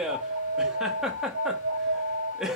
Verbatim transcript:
Yeah.